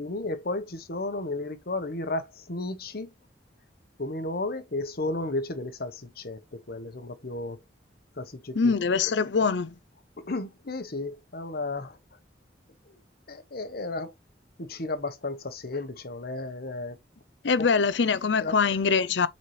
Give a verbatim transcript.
E poi ci sono, me li ricordo, i raznici come nome, che sono invece delle salsiccette, quelle sono proprio salsiccette. Mm, deve essere buono. Sì, sì, è una, è una cucina abbastanza semplice, non è... è... E beh, alla fine come qua in Grecia,